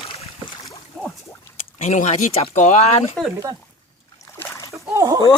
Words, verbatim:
ให้หนูหาที่จับก่อนตื่นดีก่อนโอ้โห